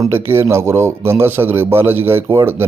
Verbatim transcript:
टक्के नागोराव, गंगासागरे, बालाजी गायकवाड,